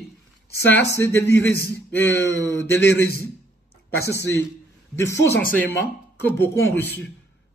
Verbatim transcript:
ça c'est de l'hérésie, euh, de l'hérésie, parce que c'est des faux enseignements que beaucoup ont reçus